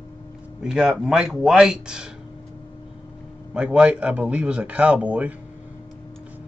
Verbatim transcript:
We got Mike White. Mike White, I believe, is a Cowboy.